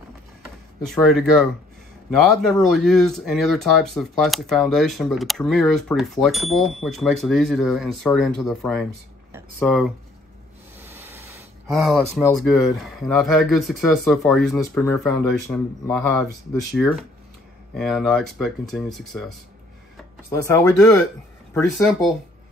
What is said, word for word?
it's ready to go. Now, I've never really used any other types of plastic foundation, but the Premier is pretty flexible, which makes it easy to insert into the frames. So, oh, it smells good. And I've had good success so far using this Premier foundation in my hives this year, and I expect continued success. So that's how we do it. Pretty simple.